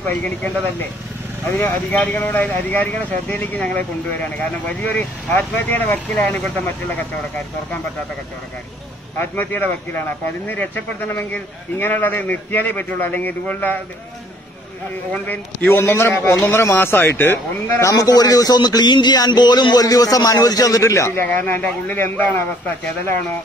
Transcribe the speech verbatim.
പരിഗണിക്കേണ്ടതല്ലേ? അതിന് അധികാരികളോട് അധികാരികളുടെ ശ്രദ്ധയിലേക്ക് ഞങ്ങളെ കൊണ്ടുവരികയാണ്. കാരണം വലിയൊരു ആത്മഹത്യയുടെ വക്കീലാണ് ഇവിടുത്തെ മറ്റുള്ള കച്ചവടക്കാർ, തുറക്കാൻ പറ്റാത്ത കച്ചവടക്കാർ ആത്മഹത്യയുടെ വക്കീലാണ്. അപ്പൊ അതിന് രക്ഷപ്പെടുത്തണമെങ്കിൽ ഇങ്ങനെയുള്ളത് നിർത്തിയാലേ പറ്റുള്ളൂ. അല്ലെങ്കിൽ ഇതുപോലുള്ള ഓൺലൈൻ ഈ ഒന്നൊന്നര ഒന്നൊന്നര മാസമായിട്ട് നമുക്ക് ഒരു ദിവസം ഒന്ന് ക്ലീൻ ചെയ്യാൻ പോലും ഒരു ദിവസം അനുവദിച്ചു തന്നിട്ടില്ല. കാരണം അതിന്റെ ഉള്ളിൽ എന്താണ് അവസ്ഥ? ചെതലാണോ